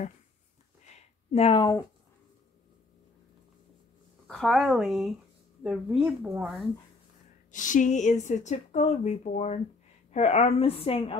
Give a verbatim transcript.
Now, Carly, the reborn, she is a typical reborn. Her arm is staying up.